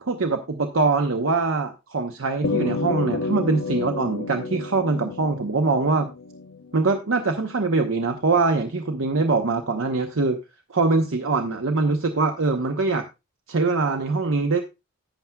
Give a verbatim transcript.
พวกเกี่ยวกับอุปกรณ์หรือว่าของใช้ที่อยู่ในห้องเนี่ยถ้ามันเป็นสีอ่อนๆเหมือนกันที่เข้ากันกับห้อง ผมก็มองว่า มันก็น่าจะค่อนข้างมีประโยชน์ดีนะ เพราะว่าอย่างที่คุณปิงได้บอกมาก่อนหน้านี้คือ พอมันเป็นสีอ่อนน่ะ แล้วมันรู้สึกว่า เออ มันก็อยากใช้เวลาในห้องนี้ได้